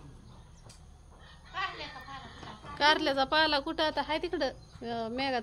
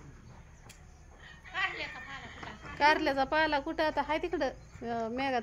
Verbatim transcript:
कारल्याचा पाला कुठं आता हाय तिकडं मेघा